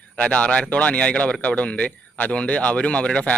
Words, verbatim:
അതായത് ആറായിരത്തോളം അനുയായികൾ അവർക്ക് അവിടെ ഉണ്ട്. അതുകൊണ്ട് അവരും അവരുടെ